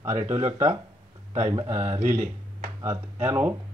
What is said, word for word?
আর এটা হলো একটা টাইম রিলে। আর এনও